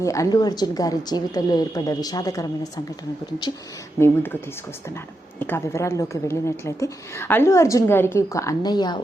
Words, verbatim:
అల్లు అర్జున్ గారి జీవితంలో ఏర్పడ్డ విషాదకరమైన సంఘటన గురించి మీ ముందుకు తీసుకొస్తున్నాను. ఇక వివరాల్లోకి వెళ్ళినట్లయితే అల్లు అర్జున్ గారికి ఒక అన్నయ్య